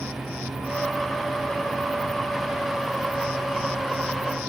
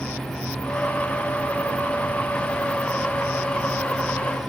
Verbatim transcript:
(no speech)